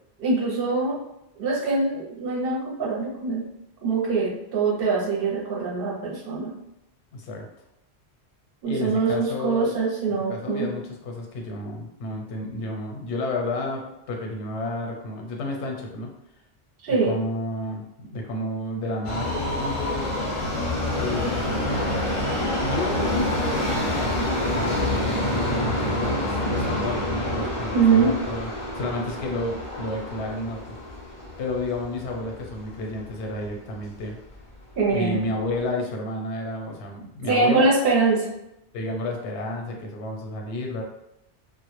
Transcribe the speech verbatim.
Incluso, no es que no hay nada comparable con él. Como que todo te va a seguir recordando a la persona. Exacto. O Y en sea, ese no sus caso, cosas, en ese sino caso había como... muchas cosas que yo no, no enten- yo, yo la verdad preferí ignorar, como, yo también estaba en shock, ¿no? De Sí, cómo, de cómo de la nada se fue. Eh, yo eh, pues está muerto, ¿no? No es como que esté ujú, muerto, solamente es que lo, lo declaran muerto. Pero digamos mis abuelas que son muy creyentes era directamente, qué eh, mi bien. abuela y su hermana era, o sea, mi Sí, con la abuela esperanza. le con la esperanza que eso vamos a salir,